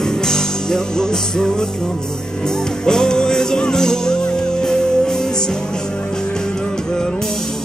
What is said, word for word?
never saw it coming. Always on the wrong side of that woman.